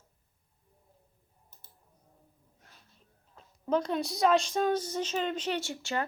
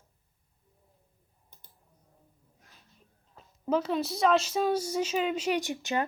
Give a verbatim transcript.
Bakın siz açtığınızda şöyle bir şey çıkacak.